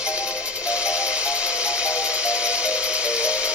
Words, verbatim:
(no speech)